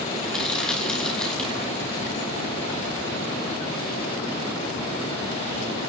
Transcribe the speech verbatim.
(no speech)